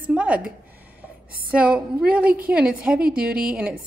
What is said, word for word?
mug. So really cute, and it's heavy duty, and it's